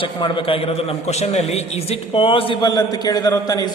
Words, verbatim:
Check ಮಾಡಬೇಕಾಗಿರೋದು ನಮ್ಮ question ಅಲ್ಲಿ ಇಸ್ ಇಟ್ ಪಾಸಿಬಲ್ ಅಂತ ಕೇಳಿದಾರೆ ತಾನೆ.